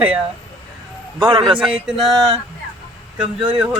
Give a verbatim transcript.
या बहुत ना कमजोरी हो